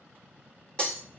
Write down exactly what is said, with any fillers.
(no speech)